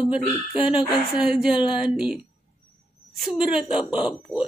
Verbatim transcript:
berikan akan saya jalani seberat apapun.